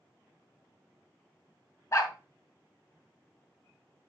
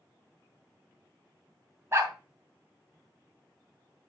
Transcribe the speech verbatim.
(no speech)